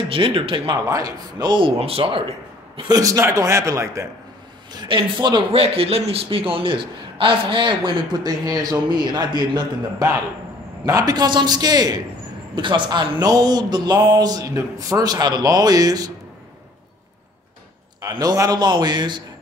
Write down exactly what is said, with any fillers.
gender take my life. No, I'm sorry. It's not going to happen like that. And for the record, let me speak on this. I've had women put their hands on me and I did nothing about it. Not because I'm scared, because I know the laws, the, first how the law is. I know how the law is.